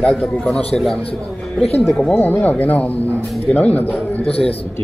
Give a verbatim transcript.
Alto que conoce la... Pero hay gente como vos, amigo, que no, que no vino todavía. Entonces...